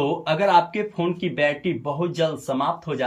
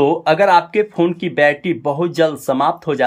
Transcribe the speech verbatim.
तो अगर आपके फोन की बैटरी बहुत जल्द समाप्त हो जाती